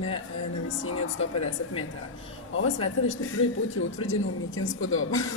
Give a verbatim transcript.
na visini od sto pedeset metara. Ovo svetilište prvi put je utvrđeno u mikensko doba.